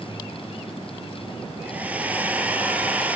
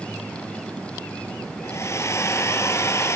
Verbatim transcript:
(no speech)